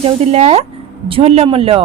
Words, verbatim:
ଯାଉଥିଲା ଝଲମଲ।